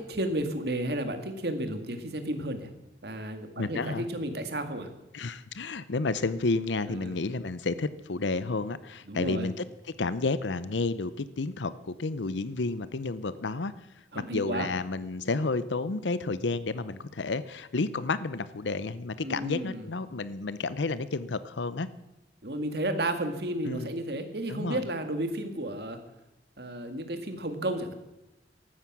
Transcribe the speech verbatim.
thiên về phụ đề hay là bạn thích thiên về lồng tiếng khi xem phim hơn nhỉ? Và bạn có Mình thể á giải hả? thích cho mình tại sao không ạ? Nếu mà xem phim nha thì mình nghĩ là mình sẽ thích phụ đề hơn á, Đúng tại vì mình rồi. thích cái cảm giác là nghe được cái tiếng thật của cái người diễn viên và cái nhân vật đó á. Hợp Mặc lý dù quá. là mình sẽ hơi tốn cái thời gian để mà mình có thể liếc con mắt để mình đọc phụ đề nha, nhưng mà cái cảm giác nó Ừm. nó mình mình cảm thấy là nó chân thực hơn á. Đúng rồi, mình thấy là đa phần phim thì nó Ừm, sẽ như thế. Thế thì đúng không rồi. biết là đối với phim của, ờ, những cái phim Hồng Kông chẳng hạn